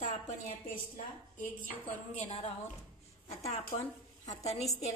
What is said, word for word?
आता आपण या पेस्टला एक जीव करून घेणार आहोत। आता आपण हातानेच ते